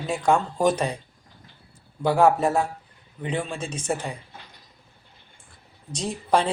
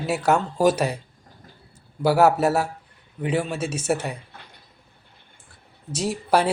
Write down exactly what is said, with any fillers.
ने काम होत आहे. बघा आपल्याला व्हिडिओमध्ये दिसत आहे जी पाण्याची